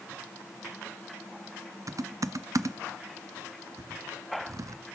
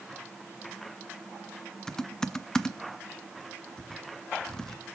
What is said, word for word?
(no speech)